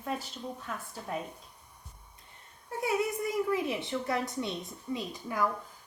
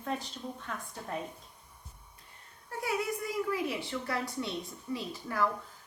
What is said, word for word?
vegetable pasta bake. Okay, these are the ingredients you're going to need. need. Now,